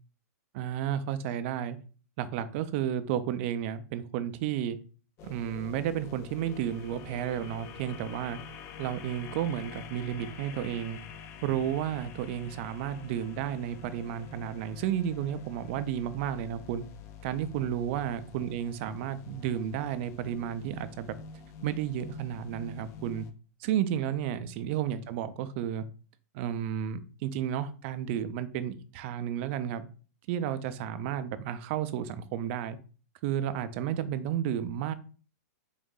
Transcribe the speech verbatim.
อาเข้าใจได้หลักๆก็คือตัวคุณเองเนี่ยเป็นคนที่อืมไม่ได้เป็นคนที่ไม่ดื่มหรือว่าแพ้อะไรหรอกเนาะเพียงแต่ว่าเราเองก็เหมือนกับมีลิมิตให้ตัวเองรู้ว่าตัวเองสามารถดื่มได้ในปริมาณขนาดไหนซึ่งจริงๆตรงเนี้ยผมมองว่าดีมากๆเลยนะคุณการที่คุณรู้ว่าคุณเองสามารถดื่มได้ในปริมาณที่อาจจะแบบไม่ได้เยอะขนาดนั้นนะครับคุณซึ่งจริงๆแล้วเนี่ยสิ่งที่ผมอยากจะบอกก็คือ เอ่อจริงๆเนาะการดื่มมันเป็นอีกทางหนึ่งแล้วกันครับที่เราจะสามารถแบบอะเข้าสู่สังคมได้คือเราอาจจะไม่จำเป็นต้องดื่มมาก